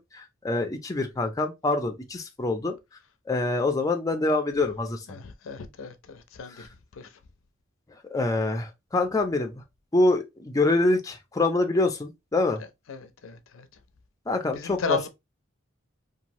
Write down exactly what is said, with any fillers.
Ee, iki bir kankam. Pardon, iki sıfır oldu. Ee, o zaman ben devam ediyorum hazırsan. Eh, Evet, evet, evet. Sen de. Buyur. Ee, kankam benim. Bu görelilik kuramını biliyorsun değil mi? E- Evet, evet, evet. Kankam Bizim çok Trabzon basit.